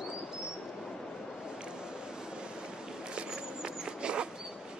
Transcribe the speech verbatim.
(no speech)